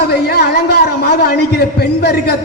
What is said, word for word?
அலங்காரமாக அணிகிற பெண் வர்க்க